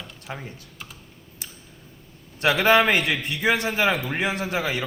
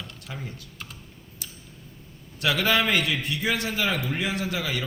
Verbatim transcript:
참이겠죠. 자, 그 다음에 이제 비교연산자랑 논리연산자가 이렇게